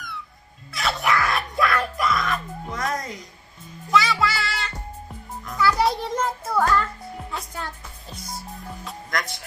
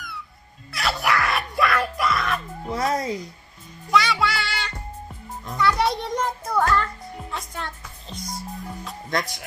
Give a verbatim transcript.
Why? Dada! Uh, Dada, you not do a, a shellfish. That's